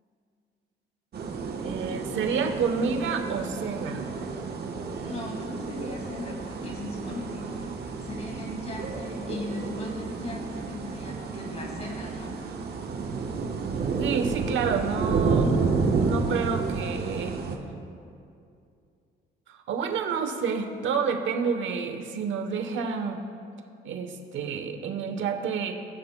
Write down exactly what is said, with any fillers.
Eh, ¿Sería comida o cena? No, sería cena, porque se supone que sería en el charter y después del charter sería la cena, ¿no? Sí, sí, claro, no, no creo que... O bueno, no sé, todo depende de si nos dejan este, en el yate